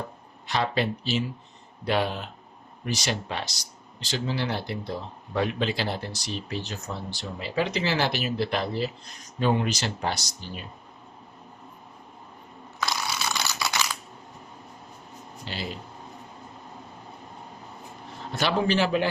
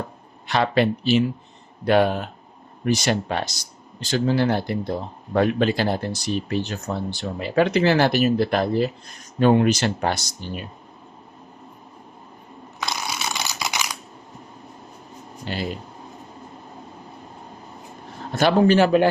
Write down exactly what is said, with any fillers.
happened in the recent past. Isod muna natin to. Balikan natin si page of funds mamaya. Pero tingnan natin yung detalye ng recent past ninyo. Okay. At habang binabala